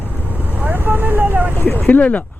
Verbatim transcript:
ഇല്ല ഇല്ല